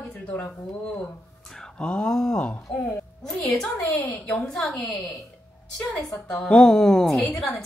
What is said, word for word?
들더라고. 아. 어, 우리 예전에 영상에 출연했었던 제이드라는